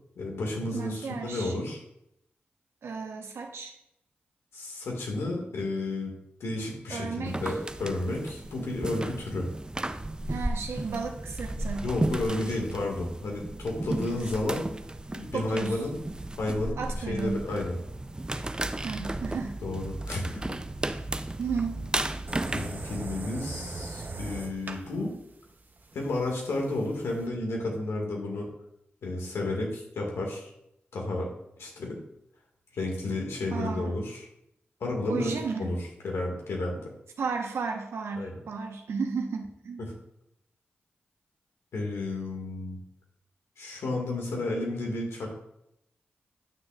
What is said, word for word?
E, başımızın üstünde ne Makyaj. olur? Ee, saç. Saçını e, değişik bir şekilde Örmek. örmek. Bu bir örgü türü. Ha, şey balık sırtı. Yok, bu örgü değil, pardon. Hani topladığın zaman bir Dokuz. hayvanın hayvanın At kuyruğu. şeyleri aynı. Doğru. Kelimemiz e, bu hem araçlarda olur hem de yine kadınlar da bunu e, severek yapar. Daha işte renkli şeyler de Aa, olur. Arada oje mi? olur genel, genelde. Far far far Aynen. far. E, şu anda mesela elimde bir çak